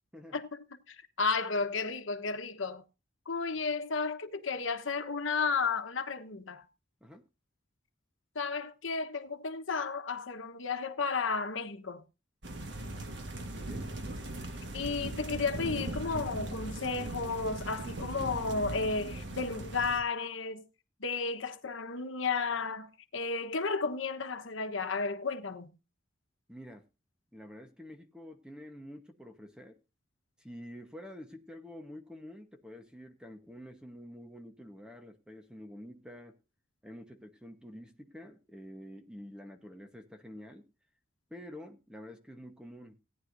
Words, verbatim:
Ay, pero qué rico, qué rico. Oye, ¿sabes que te quería hacer una, una pregunta? Ajá. ¿Sabes que tengo pensado hacer un viaje para México? Y te quería pedir como consejos, así como eh, de lugares, de gastronomía. Eh, ¿qué me recomiendas hacer allá? A ver, cuéntame. Mira, la verdad es que México tiene mucho por ofrecer. Si fuera a decirte algo muy común, te podría decir Cancún es un muy, muy bonito lugar, las playas son muy bonitas, hay mucha atracción turística eh, y la naturaleza está genial, pero la verdad es que es muy común.